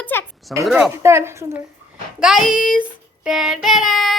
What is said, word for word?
समझ रहे हो आप? सुंदर गाइस।